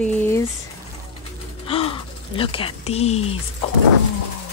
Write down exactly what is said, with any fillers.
These. Look at these. Oh.